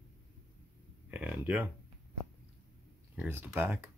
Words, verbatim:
And yeah, here's the back.